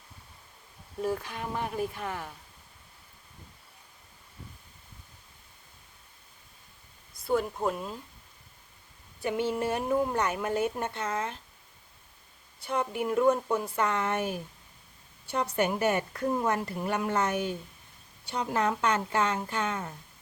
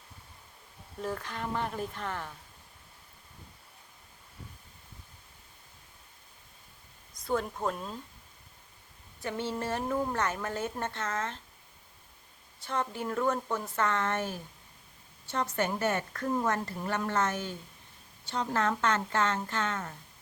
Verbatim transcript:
เลอค่ามากเลยค่ะส่วนผลจะมีเนื้อนุ่มหลายเมล็ดนะคะชอบดินร่วนปนทรายชอบแสงแดดครึ่งวันถึงลำไรชอบน้ำปานกลางค่ะ